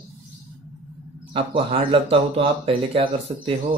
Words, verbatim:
आपको हार्ड लगता हो तो आप पहले क्या कर सकते हो,